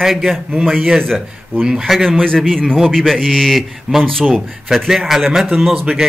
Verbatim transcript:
حاجة مميزة، والحاجة المميزة بيه ان هو بيبقى ايه؟ منصوب، فتلاقي علامات النصب جاية